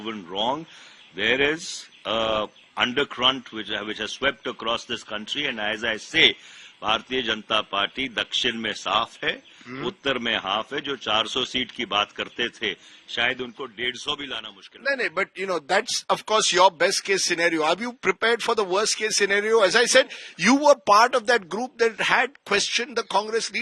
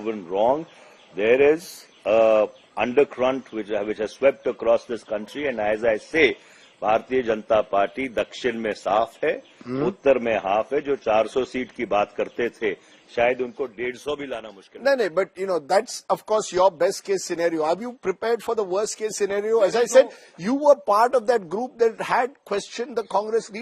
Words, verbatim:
proven wrong. There is a undercurrent which, which has swept across this country, and as I say, Bharatiya Janata party दक्षिण में साफ है, उत्तर में half है. जो चार सौ सीट की बात करते थे, शायद उनको डेढ़ सौ भी लाना मुश्किल. नहीं नहीं, but you know that's of course your best case scenario. Are you prepared for the worst case scenario? As I said, you were part of that group that had questioned the Congress leadership.